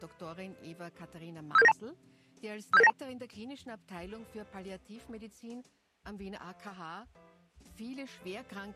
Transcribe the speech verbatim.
Doktorin Eva-Katharina Masel, die als Leiterin der klinischen Abteilung für Palliativmedizin am Wiener A K H viele schwerkranke